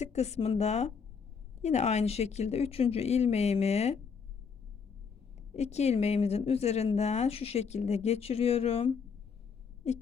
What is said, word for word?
lastik kısmında yine aynı şekilde üçüncü ilmeğimi iki ilmeğimizin üzerinden şu şekilde geçiriyorum.